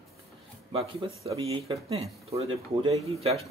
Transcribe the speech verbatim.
बाकी बस अभी यही करते हैं, थोड़ा जब हो जाएगी चाशनी